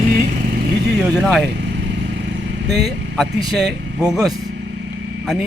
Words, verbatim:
ही ही जी योजना आहे ते अतिशय बोगस आणि